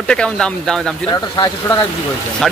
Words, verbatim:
কেমন দাম দাম দাম ছিল? সাড়ে চারশো টাকা বিক্রি করেছে।